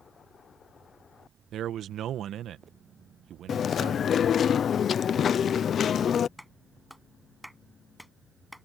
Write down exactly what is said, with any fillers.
There was no one in it. He went.